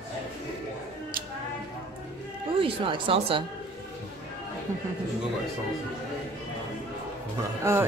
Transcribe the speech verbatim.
Ooh, you smell like salsa. You look like salsa. Uh,